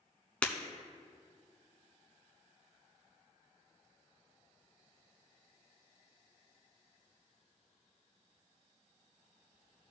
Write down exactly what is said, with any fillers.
(no speech)